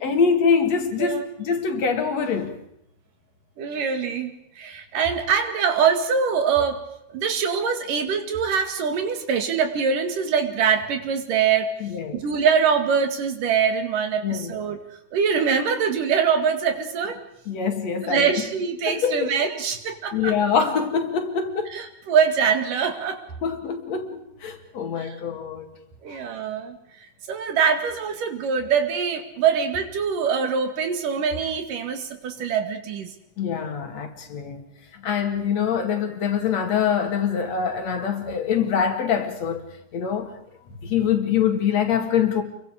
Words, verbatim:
Anything, just just Yeah. just to get over it. Really. And and uh, also uh, the show was able to have so many special appearances, like Brad Pitt was there, Yes. Julia Roberts was there in one Yes. episode. Oh, you remember the Julia Roberts episode Yes, yes, I where do. she takes revenge? Yeah. Poor Chandler. Oh my god. Yeah. So that was also good that they were able to uh, rope in so many famous celebrities. Yeah, actually, and you know there was there was another there was uh, another in Brad Pitt episode. You know, he would he would be like, I've controlled